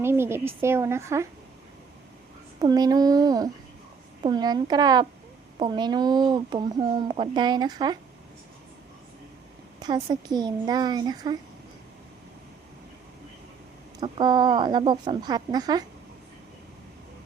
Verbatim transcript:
ไม่มีเดพิเซลนะคะปุ่มเมนูปุ่มย้อนกลับปุ่มเมนูปุ่มโฮมกดได้นะคะทัชสกรีนได้นะคะแล้วก็ระบบสัมผัสนะคะ